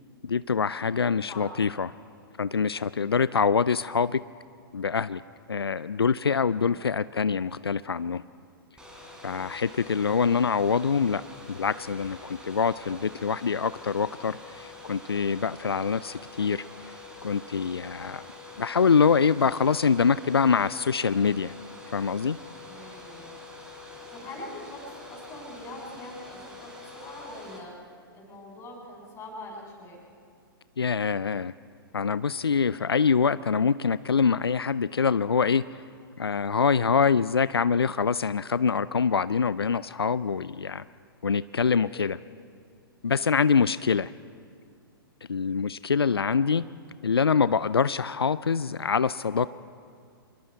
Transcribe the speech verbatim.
دي بتبقى حاجة مش لطيفة، فأنتِ مش هتقدري تعوّضي صحابِك بأهلِك، آآ دول فئة ودول فئة تانية مختلفة عنّهم، فحتّة اللي هو إن أنا أعوّضهم لأ، بالعكس ده أنا كنت باقعد في البيت لوحدي أكتر وأكتر، كنت باقفل على نَفْسي كتير، كنت باحاول اللي هو إيه، بقى خلاص اندمجت بقى مع السوشيال ميديا، فاهمة قصدي؟ طب هل أنت شخص أصلًا بيعرف يعمل أصدقاء بسرعة والّا الموضوع كان صعب عليك شوية؟ ياه! أنا بُصّي، في أي وقت أنا ممكن أتكلّم مع أي حد كده اللي هو إيه، آآ هاي، هاي إزيك عامل إيه، خلاص إحنا خدنا أرقام بعضينا وبقينا أصحاب وي ونتكلّم وكده. بس أنا عندي مشكلة، المشكلة اللي عندي اللي أنا ما باقدرش أحافظ على الصداقة